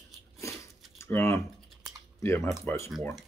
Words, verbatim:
Um, yeah, I'm gonna have to buy some more.